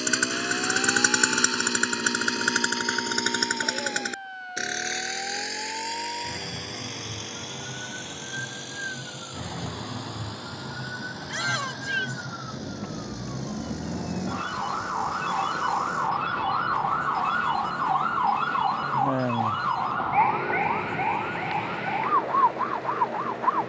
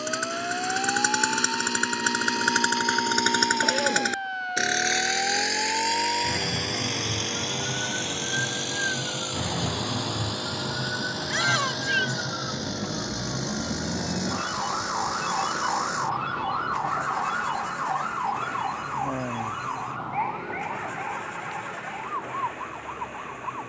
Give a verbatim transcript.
Ai.